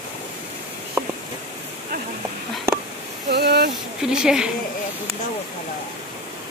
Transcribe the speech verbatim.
Felice.